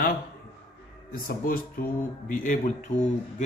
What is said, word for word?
Now is supposed to be able to get